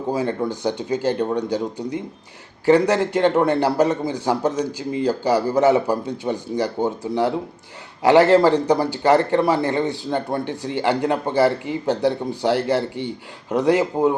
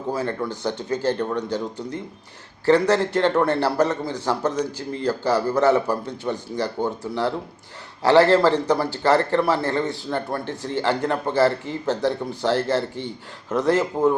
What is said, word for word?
రకమైనటువంటి సర్టిఫికేట్ ఇవ్వడం జరుగుతుంది. క్రిందనిచ్చినటువంటి నెంబర్లకు మీరు సంప్రదించి మీ యొక్క వివరాలు పంపించవలసిందిగా కోరుతున్నారు. అలాగే మరింత మంచి కార్యక్రమాన్ని నిర్వహిస్తున్నటువంటి శ్రీ అంజనప్ప గారికి, పెద్దరికం సాయి గారికి హృదయపూర్వ